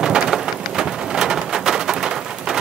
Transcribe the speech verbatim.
(no speech)